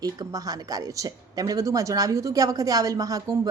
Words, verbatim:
એક મહાન કાર્ય છે. તેમણે વધુમાં જણાવ્યું હતું કે આ વખતે આવેલ મહાકુંભ